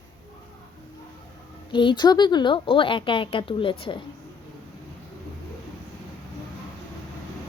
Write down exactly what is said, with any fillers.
এই ছবিগুলো ও একা একা তুলেছে।